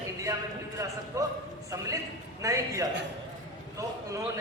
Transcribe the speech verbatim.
India में भी विरासत को सम्मिलित नहीं किया, तो उन्होंने